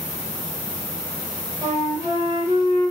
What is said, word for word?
(no speech)